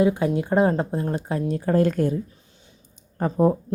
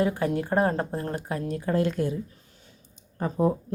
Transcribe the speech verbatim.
ഒരു കഞ്ഞിക്കട കണ്ടപ്പോൾ ഞങ്ങൾ കഞ്ഞിക്കടയിൽ കയറി. അപ്പോൾ